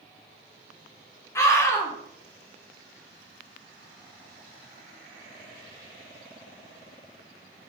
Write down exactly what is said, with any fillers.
(no speech)